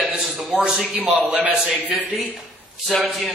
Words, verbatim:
This is the Morsiki model M S eight fifty, seventeen